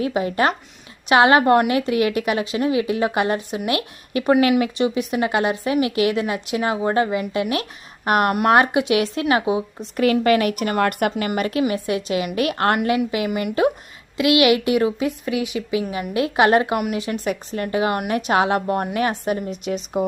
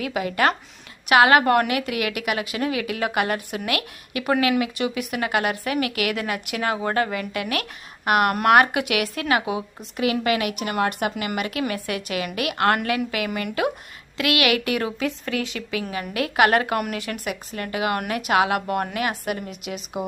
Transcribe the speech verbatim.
బయట చాలా బాగున్నాయి త్రీ ఎయిటీ కలెక్షన్. వీటిల్లో కలర్స్ ఉన్నాయి. ఇప్పుడు నేను మీకు చూపిస్తున్న కలర్సే. మీకు ఏది నచ్చినా కూడా వెంటనే మార్క్ చేసి నాకు స్క్రీన్ పైన ఇచ్చిన వాట్సాప్ నెంబర్కి మెసేజ్ చేయండి. Online payment three eighty rupees, free shipping అండి. కలర్ కాంబినేషన్స్ ఎక్సలెంట్గా ఉన్నాయి, చాలా బాగున్నాయి, అస్సలు మిస్ చేసుకో